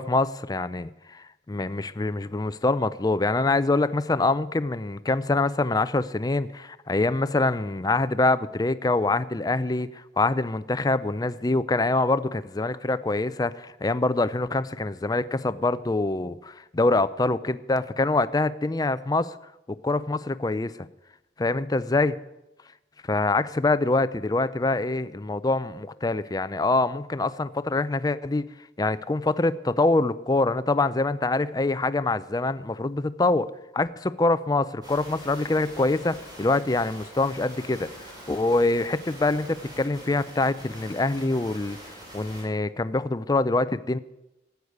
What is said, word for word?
في مصر يعني م- مش ب- مش بالمستوى المطلوب. يعني انا عايز اقول لك مثلا اه ممكن من كام سنه، مثلا من عشر سنين، ايام مثلا عهد بقى ابو تريكه وعهد الاهلي وعهد المنتخب والناس دي، وكان ايامها برضو كانت الزمالك فرقه كويسه. ايام برضو ألفين وخمسة كان الزمالك كسب برضو دوري ابطال وكده، فكان وقتها الدنيا في مصر والكرة في مصر كويسه. فاهم انت ازاي؟ فعكس بقى دلوقتي دلوقتي بقى ايه الموضوع مختلف. يعني اه ممكن اصلا الفترة اللي احنا فيها دي يعني تكون فترة تطور للكورة. انا طبعا زي ما انت عارف اي حاجة مع الزمن المفروض بتتطور، عكس الكورة في مصر. الكورة في مصر قبل كده كانت كويسة، دلوقتي يعني المستوى مش قد كده. وحتة بقى اللي انت بتتكلم فيها بتاعت ان الاهلي وال... وان كان بياخد البطولة دلوقتي الدنيا